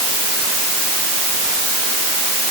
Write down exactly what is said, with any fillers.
(no speech)